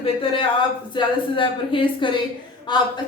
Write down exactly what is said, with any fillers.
बेहतर है आप ज्यादा से ज्यादा परहेज करें, आप